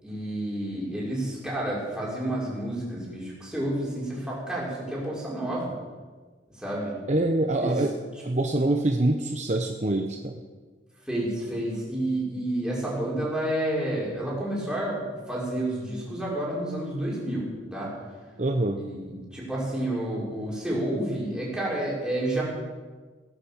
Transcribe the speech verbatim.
E eles, cara, faziam umas músicas, bicho, que você ouve assim, você fala, cara, isso aqui é bossa nova, sabe? É, a, a, Eles, a tipo, Bossa Nova fez muito sucesso com eles, cara. fez, fez. E, e essa banda, ela é, ela começou a fazer os discos agora nos anos dois mil, tá? Aham. E, tipo assim, o, o você ouve, é, cara, é, é já